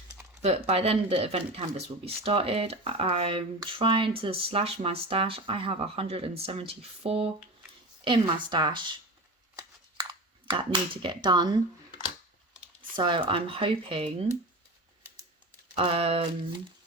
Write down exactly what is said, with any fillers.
But by then the event canvas will be started. I'm trying to slash my stash. I have one hundred seventy-four in my stash that need to get done. So I'm hoping um,